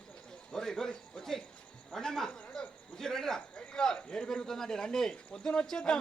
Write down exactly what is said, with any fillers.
ఏడు పెరుగుతుందండి రండి పొద్దున వచ్చేద్దాం.